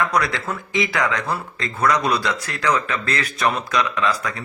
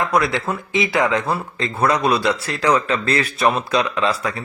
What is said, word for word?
তারপরে দেখুন এইটার এখন এই ঘোড়াগুলো যাচ্ছে, এটাও একটা বেশ চমৎকার রাস্তা কিন্তু